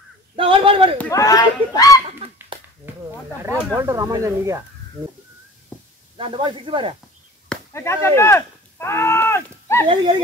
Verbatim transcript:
दा और बड़ बड़ अरे बोल तो रामायण नहीं गया दा बॉल सिक्स बार है क्या चल रहा है